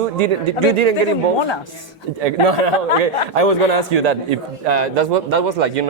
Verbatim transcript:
You didn't, did, I mean, you didn't get involved? No, no, okay. I was gonna ask you that if uh, that was that was like, you know.